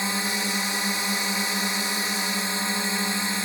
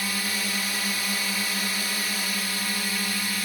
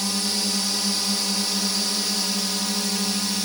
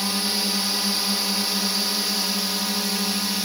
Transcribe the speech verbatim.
(no speech)